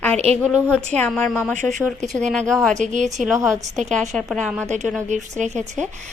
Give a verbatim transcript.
আর এগুলো হচ্ছে আমার মামা শ্বশুর কিছুদিন আগে হজে গিয়েছিল, হজ থেকে আসার পরে আমাদের জন্য গিফটস রেখেছে।